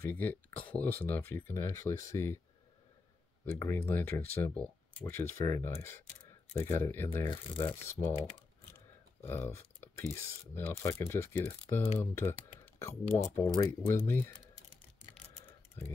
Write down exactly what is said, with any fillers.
if you get close enough, you can actually see the Green Lantern symbol, which is very nice. They got it in there for that small of a piece. Now, if I can just get a thumb to cooperate with me,